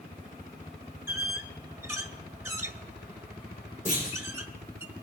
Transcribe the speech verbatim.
(no speech)